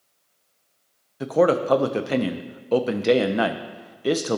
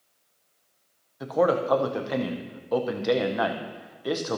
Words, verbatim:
The court of public opinion, open day and night, is till